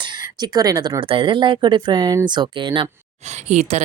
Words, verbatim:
ಚಿಕ್ಕವ್ರು ಏನಾದರೂ ನೋಡ್ತಾ ಇದ್ರೆ ಲೈಕ್ ಕೊಡಿ ಫ್ರೆಂಡ್ಸ್, ಓಕೆನಾ. ಈ ಥರ